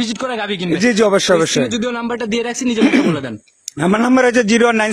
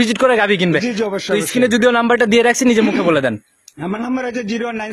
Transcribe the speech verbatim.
Visit করে গাভী কিনবে। জি জি অবশ্যই অবশ্যই। যদিও নাম্বারটা দিয়ে রাখছি, নিজে মুখে বলে দেন। আমার নাম্বার হচ্ছে জিরো নাইন